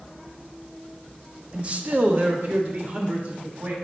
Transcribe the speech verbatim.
And still there appeared to be hundreds of the quakes.